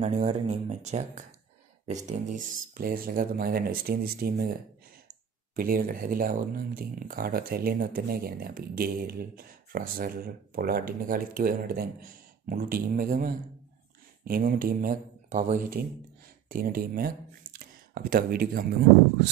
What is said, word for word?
Now you are in matchak. West Indies players like the Mayan West Indies team. Pillar Hadila or nothing. Card of Helen of the Negan. Gale, Russell, Pollard in the Gallic. Then Mulu team Megama. Name team Mac, power hitting. Tina team Mac. Abita video.